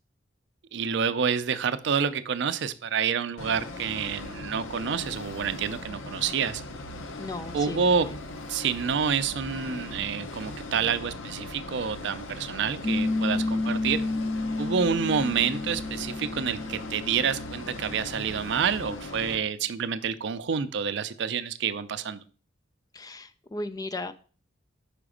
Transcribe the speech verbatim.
Y luego es dejar todo lo que conoces para ir a un lugar que no conoces, o bueno, entiendo que no conocías. No, sí. Hubo, si no es un, eh, como que tal algo específico o tan personal que puedas compartir, ¿hubo un momento específico en el que te dieras cuenta que había salido mal o fue simplemente el conjunto de las situaciones que iban pasando? Uy, mira.